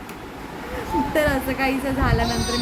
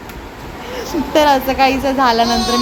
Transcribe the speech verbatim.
तर असं काहीसं झाल्यानंतर